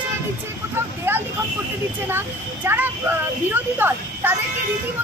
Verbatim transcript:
দিচ্ছে, কোথাও দেয়াল লিখন করতে দিচ্ছে না। যারা বিরোধী দল তাদেরকে রীতিমতো